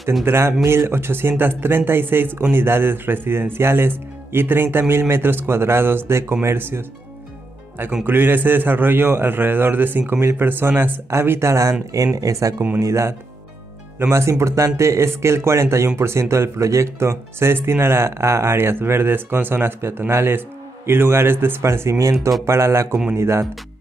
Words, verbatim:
Tendrá mil ochocientas treinta y seis unidades residenciales y treinta mil metros cuadrados de comercios. Al concluir ese desarrollo, alrededor de cinco mil personas habitarán en esa comunidad. Lo más importante es que el cuarenta y uno por ciento del proyecto se destinará a áreas verdes con zonas peatonales y lugares de esparcimiento para la comunidad.